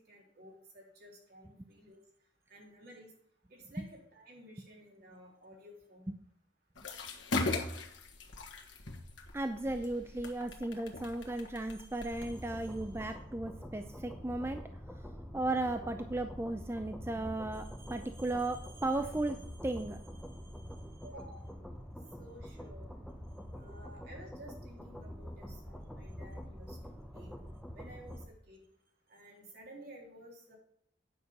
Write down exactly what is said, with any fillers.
can evoke such a strong feelings and memories. It's like a time machine in uh, audio form. Absolutely, a single song can transparent uh, you back to a specific moment or a particular person. It's a particular powerful thing. So sure. Uh, I was just thinking about a song my dad used to play when I was a kid, and suddenly I was uh,